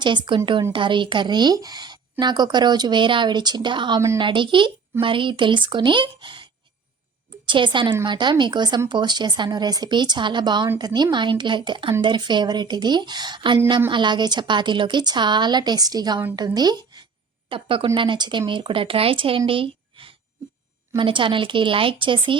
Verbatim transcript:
చేసుకుంటూ ఉంటారు ఈ కర్రీ. నాకు ఒక రోజు వేరే ఆవిడ ఇచ్చింటే ఆమెను అడిగి మరీ తెలుసుకొని చేశానన్నమాట. మీకోసం పోస్ట్ చేశాను రెసిపీ. చాలా బాగుంటుంది. మా ఇంట్లో అయితే అందరి ఫేవరెట్ ఇది. అన్నం అలాగే చపాతీలోకి చాలా టేస్టీగా ఉంటుంది. తప్పకుండా నచ్చితే మీరు కూడా ట్రై చేయండి. మన ఛానల్కి లైక్ చేసి